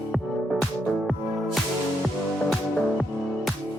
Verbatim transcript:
(no speech)